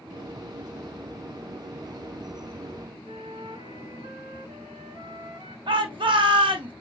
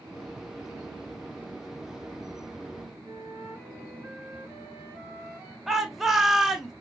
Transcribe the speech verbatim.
Advance!